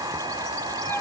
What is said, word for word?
(no speech)